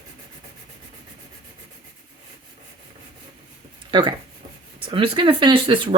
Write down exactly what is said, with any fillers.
Okay, so I'm just going to finish this